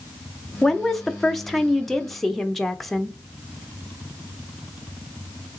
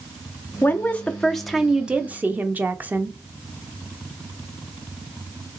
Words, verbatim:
When was the first time you did see him, Jackson?